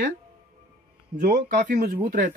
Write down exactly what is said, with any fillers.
जो काफी मजबूत रहता है।